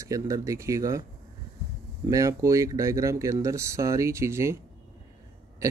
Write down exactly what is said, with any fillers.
के अंदर देखिएगा, मैं आपको एक डायग्राम के अंदर सारी चीज़ें